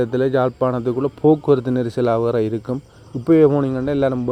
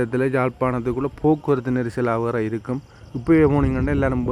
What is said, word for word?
இடத்துல யாழ்ப்பாணத்துக்குள்ளே போக்குவரத்து நெரிசலாக வர இருக்கும். இப்போயே போனீங்கன்னா எல்லாரும்